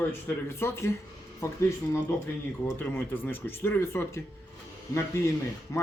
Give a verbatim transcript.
чотири відсотки. Фактично на доп. Лінійку ви отримуєте знижку чотири відсотки. На пійни